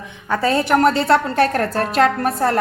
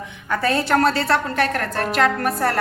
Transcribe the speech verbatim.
आता ह्याच्यामध्येच आपण काय करायचं, चाट मसाला